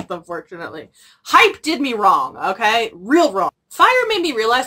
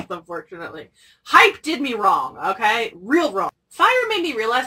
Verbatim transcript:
unfortunately. Hype did me wrong, okay? Real wrong. Fire made me realize